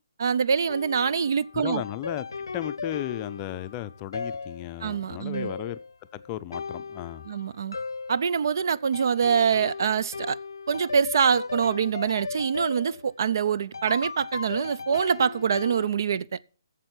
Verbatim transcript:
அந்த வேலைய வந்து நானே இழுக்கணும். பரவால்ல. நல்லா திட்டமிட்டு அந்த இத தொடங்கியிருக்கீங்க. ஆமா, நல்லாவே ஆமா. வரவேற்கத்தக்க ஒரு மாற்றம். ஆ. ஆமா, ஆமா. அப்டின்னும்போது நான் கொஞ்சம் அத அ ஸ்ட கொஞ்சம் பெருசா ஆக்கணும் அப்டின்ற மாரி நெனச்சேன். இன்னொன்னு வந்து ஃபோ அந்த ஒரு படமே பார்க்கறதா இருந்தாலும், அந்த ஃபோன்ல பார்க்கக்கூடாதுன்னு ஒரு முடிவு எடுத்தேன்.